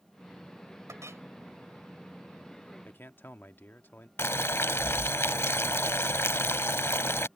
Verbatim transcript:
I can't tell, my dear, till I...